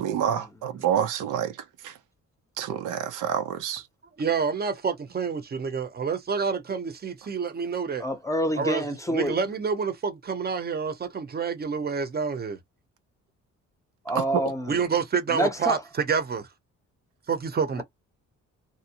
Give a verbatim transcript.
Me, my a boss in like two and a half hours. Yo, I'm not fucking playing with you, nigga. Unless I gotta come to C T, let me know that. Up early, or getting else, to nigga, it. Let me know when the fuck I'm coming out here, or else I come drag your little ass down here. Um, we gonna go sit down with Pop together. Fuck you talking about?